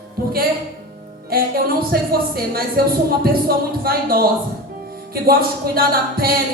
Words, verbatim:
Porque é, eu não sei você, mas eu sou uma pessoa muito vaidosa, que gosta de cuidar da pele,